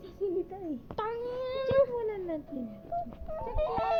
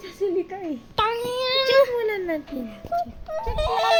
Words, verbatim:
Sasalita eh. Check muna natin. Check. Check.